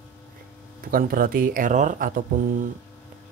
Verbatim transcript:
bukan berarti error ataupun